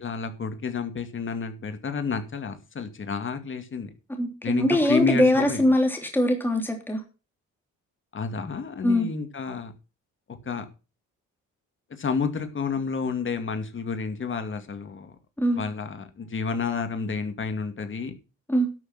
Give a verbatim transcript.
ఇట్లా ఆళ్ళ కొడుకే చంపేసిండన్నట్టు పెడతారు. అది నచ్చలే అస్సలు చిరాకు లేసింది. ఓకే. అంటే నేనింకా ఏంటి ప్రీమియర్ షో 'దేవర' పోయినా. సినిమాలో స్ స్టోరీ కాన్సెప్ట్? అదా? అది హ్మ్. ఇంకా ఒక సముద్ర కోణంలో ఉండే మనుషుల గురించి వాళ్ళసలు హ్మ్. వాళ్ళ జీవనాధారం దేనిపైనుంటది? హ్మ్.